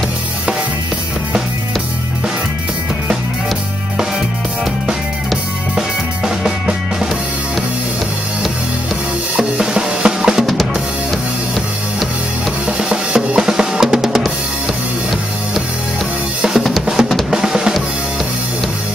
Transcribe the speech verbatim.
(no speech)